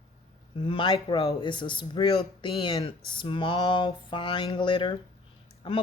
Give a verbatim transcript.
Micro. It's a real thin, small, fine glitter.